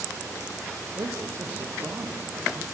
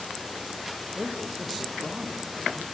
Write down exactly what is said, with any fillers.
Where's the fish gone?